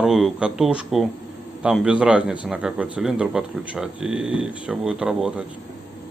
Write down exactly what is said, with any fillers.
вторую катушку. Там без разницы, на какой цилиндр подключать, и все будет работать.